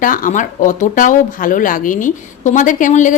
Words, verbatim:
আমার অতটাও ভালো লাগেনি। তোমাদের কেমন লেগেছে